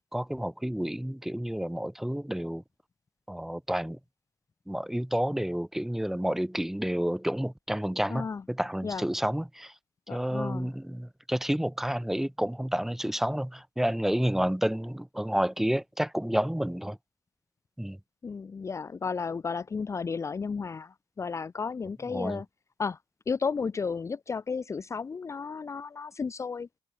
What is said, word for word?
có cái một cái quyển, kiểu như là, mọi thứ đều, ờ, toàn mọi yếu tố đều, kiểu như là, mọi điều kiện đều chuẩn một trăm phần trăm á, À, để tạo nên yeah. sự sống á. Chớ Ờ. chớ thiếu một cái anh nghĩ cũng hông tạo nên sự sống đâu, nên anh nghĩ người ngoài hành tinh ở ngoài kia á chắc cũng giống mình thôi. Ừm. Ừm, yeah, gọi là, gọi là, thiên thời, địa lợi, nhân hòa, gọi là, có những cái, Rồi. ơ, ờ, yếu tố môi trường giúp cho cái sự sống nó nó nó sinh sôi.